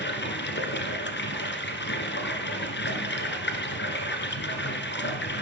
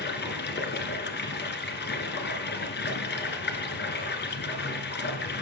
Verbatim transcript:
(no speech)